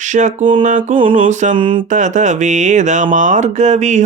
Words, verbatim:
శకునకును సంతత వేద మార్గ విహ